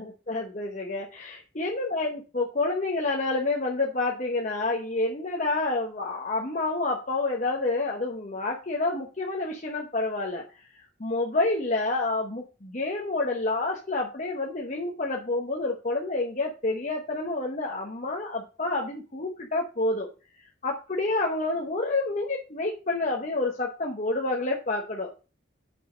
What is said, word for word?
சந்தோஷங்க. என்னடா இப்போ குழந்தைங்களானாலுமே வந்து பார்த்தீங்கன்னா, என்னடா அ அம்மாவும், அப்பாவும் ஏதாவது அதுவும் பாக்கி ஏதாவது முக்கியமான விஷயம்னா பரவால்ல. மொபைல்ல அ முக் கேமோட லாஸ்ட்ல அப்படியே வந்து வின் பண்ண போம்போது, ஒரு குழந்தை எங்கேயாவது தெரியாத்தனமா வந்து அம்மா, அப்பா அப்படின்னு கூப்பிட்டுட்டா போதும். அப்படியே அவங்க வந்து "ஒரு மினிட் வெயிட் பண்ணு" அப்படின்னு ஒரு சத்தம் போடுவாங்களே பார்க்கணும்.